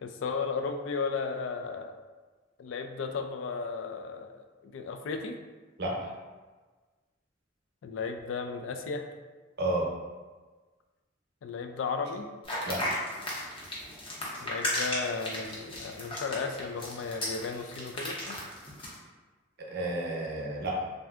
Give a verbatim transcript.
بس هو لا أوروبي ولا اللعيب ده. طب آه، أفريقي؟ لا. اللعيب ده من آسيا؟ اللعيب ده عربي؟ لا. اللعيب ده من من شرق آسيا اللي هم اليابان والصين وكده؟ آه لا.